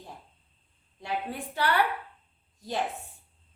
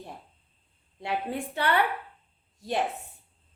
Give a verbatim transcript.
है. Let me start. Yes.